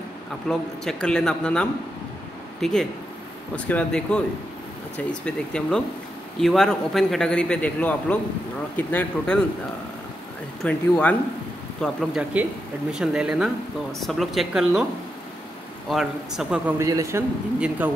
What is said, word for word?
आप लोग चेक कर लेना अपना नाम, ठीक है। उसके बाद देखो, अच्छा इस पे देखते हैं हम लोग, यू आर ओपन कैटेगरी पे देख लो आप लोग कितना है टोटल, ट्वेंटी वन। तो आप लोग जाके एडमिशन ले लेना। तो सब लोग चेक कर लो और सबका कॉन्ग्रेचुलेशन जिन जिनका